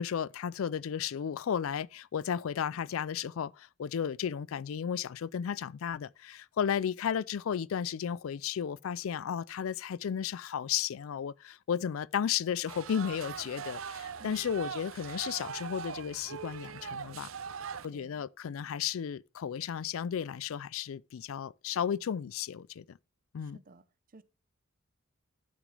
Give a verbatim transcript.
说他做的这个食物，后来我再回到他家的时候，我就有这种感觉，因为我小时候跟他长大的。后来离开了之后一段时间回去，我发现哦，他的菜真的是好咸哦，我我怎么当时的时候并没有觉得，但是我觉得可能是小时候的这个习惯养成了吧。我觉得可能还是口味上相对来说还是比较稍微重一些，我觉得。嗯。是的。